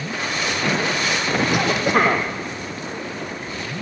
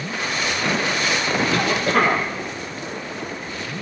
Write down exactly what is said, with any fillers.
(no speech)